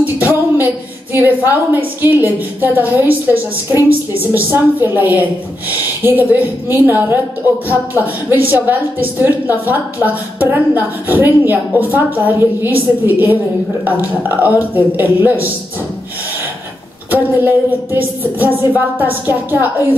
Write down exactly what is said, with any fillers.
út í tómið því við fáum ei skilin þetta hauslausa skrimsli sem er samfélagið. Ég gef upp mína rödd og kalla, vil sjá veldi sturna falla, brenna, hrynja og falla þegar ég lýsi því yfir ykkur alla. Orðið er laust. Hvernig leiðréttist þessi valda skekkja auð